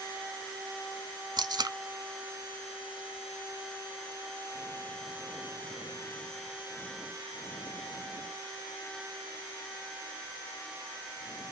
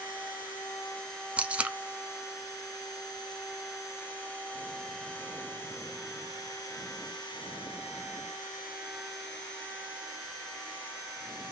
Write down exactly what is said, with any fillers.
(no speech)